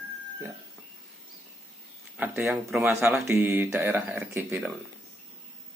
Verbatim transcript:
Ya. Ada yang bermasalah di daerah R G B, teman.